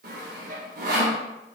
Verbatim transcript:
(no speech)